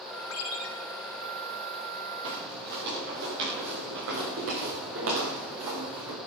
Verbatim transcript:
(no speech)